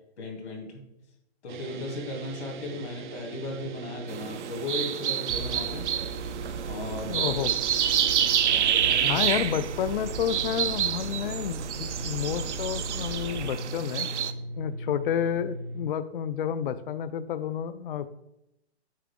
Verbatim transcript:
Paint went, तो फिर उधर से करना स्टार्ट किया। तो मैंने पहली बार जो बनाया था ना, तो वो एक छोटा सा बनाया। और ओहो हाँ यार, बचपन में तो शायद हमने मोस्ट ऑफ हम बच्चों में छोटे वक्त जब हम बचपन में थे तब उन्होंने